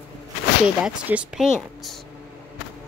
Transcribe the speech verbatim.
Okay, that's just pants.